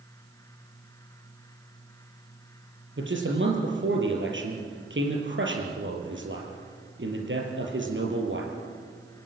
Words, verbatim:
But just a month before the election came the crushing blow of his life in the death of his noble wife.